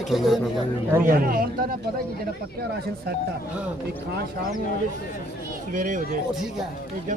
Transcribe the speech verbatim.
ਹੁਣ ਤਾਂ ਨਾ ਪਤਾ ਕਿ ਜਿਹੜਾ ਪੱਕਾ ਰਾਸ਼ਨ ਸੈੱਟ ਆ ਇਹ ਖਾਂ ਸ਼ਾਮ ਨੂੰ ਹੋ ਜੇ ਸਵੇਰੇ ਹੋ ਜੇ ਠੀਕ ਹੈ।